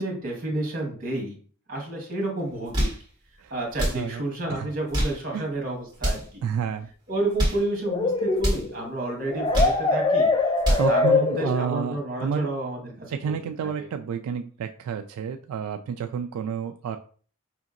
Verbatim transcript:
যে ডেফিনিশন দেই, আসলে সেইরকম ভৌতিক। আ চারদিক হ্যাঁ, হ্যাঁ। শুনশান আপনি যা বললেন শ্মশানের অবস্থা আরকি। হ্যাঁ। ঐরকম পরিবেশে উপস্থিত হই, আমরা অলরেডি ভয়তে থাকি। তার তখন মধ্যে আ সামান্য আমার নড়াচড়াও আমাদের কাছে এখানে কঠিন কিন্তু আমার লাগে। একটা বৈজ্ঞানিক ব্যাখ্যা আছে। আ আপনি যখন কোনো আ